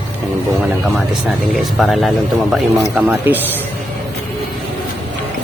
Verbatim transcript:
yung bunga ng kamatis natin guys, para lalong tumaba yung mga kamatis.